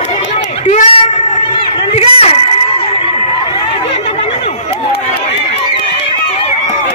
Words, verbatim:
Tiga, tiga.